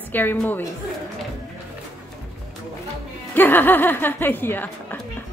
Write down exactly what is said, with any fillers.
scary movies. Yeah.